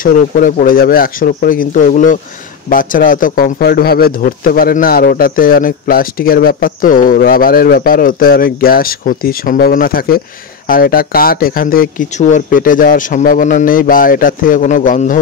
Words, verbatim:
একশোর উপরে পড়ে যাবে। একশোর উপরে কিন্তু ওইগুলো বাচ্চারা অত কমফর্টভাবে ধরতে পারে না, আর ওটাতে অনেক প্লাস্টিকের ব্যাপার, তো রাবারের ব্যাপার, ওতে অনেক গ্যাস ক্ষতির সম্ভাবনা থাকে। আর এটা কাঠ, এখান থেকে কিছু ওর পেটে যাওয়ার সম্ভাবনা নেই বা এটার থেকে কোনো গন্ধ